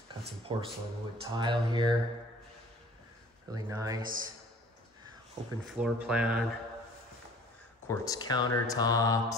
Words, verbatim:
Got some porcelain wood tile here. Really nice. Open floor plan. Quartz countertops.